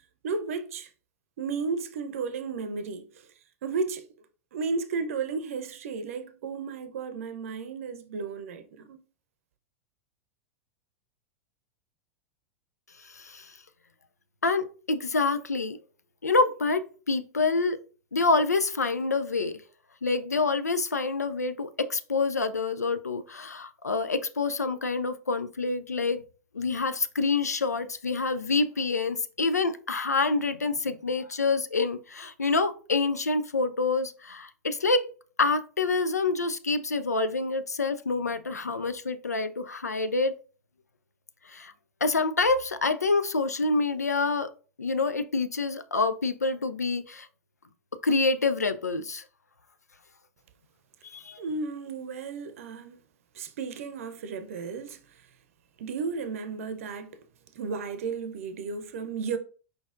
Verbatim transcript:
No, which means controlling memory, which means controlling history. Like, oh my god, my mind is blown right now. And exactly, you know, but people, they always find a way. Like, they always find a way to expose others or to uh, expose some kind of conflict. Like, we have screenshots, we have V P Ns, even handwritten signatures in, you know, ancient photos. It's like activism just keeps evolving itself no matter how much we try to hide it. Uh, sometimes I think social media, you know, it teaches uh, people to be creative rebels. Mm, well, um, speaking of rebels, do you remember that viral video from you?